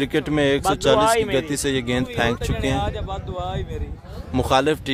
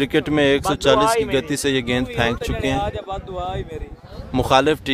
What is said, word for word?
Cricket में एक सौ चालीस की गति से ये गेंद फेंक चुके हैं। मुखालिफ